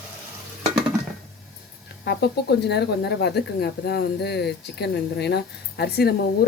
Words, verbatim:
அப்பப்போ கொஞ்ச நேரம் கொஞ்ச நேரம் வதக்குங்க, அப்போ தான் வந்து சிக்கன் வெந்துடும். ஏன்னா அரிசி நம்ம ஊற